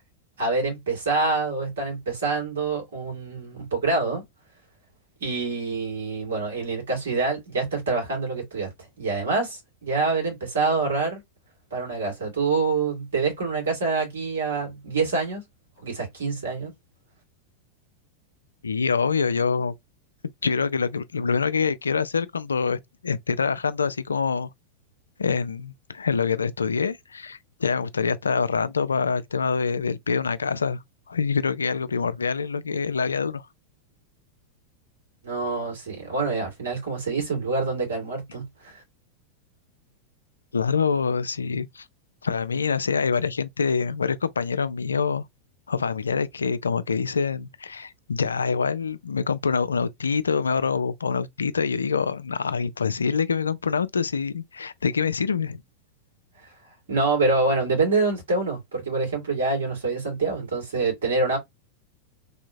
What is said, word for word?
haber empezado, estar empezando un, un posgrado y, bueno, en el caso ideal, ya estar trabajando en lo que estudiaste. Y además, ya haber empezado a ahorrar para una casa. ¿Tú te ves con una casa aquí a diez años? O quizás quince años. Y obvio, yo, yo creo que lo, que lo primero que quiero hacer cuando est- esté trabajando así como en, en lo que estudié, ya me gustaría estar ahorrando para el tema de- del pie de una casa. Yo creo que algo primordial es lo que es la vida de uno. No, sí. Bueno, y al final, como se dice, un lugar donde caer muerto. Claro, sí, para mí, no sé, hay varias gente, varios compañeros míos o familiares que como que dicen, ya igual me compro una- un autito, me ahorro para un autito, y yo digo, no, imposible que me compre un auto, si, ¿de qué me sirve? No, pero bueno, depende de dónde esté uno. Porque, por ejemplo, ya yo no soy de Santiago, entonces tener una...